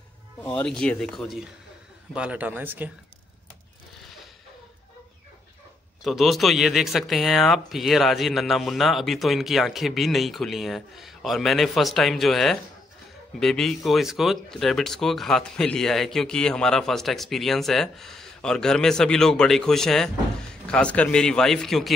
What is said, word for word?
और ये देखो जी, बाल हटाना इसके। तो दोस्तों ये देख सकते हैं आप, ये राजी नन्ना मुन्ना, अभी तो इनकी आंखें भी नहीं खुली हैं। और मैंने फर्स्ट टाइम जो है बेबी को, इसको रैबिट्स को हाथ में लिया है, क्योंकि ये हमारा फर्स्ट एक्सपीरियंस है। और घर में सभी लोग बड़े खुश हैं, खासकर मेरी वाइफ, क्योंकि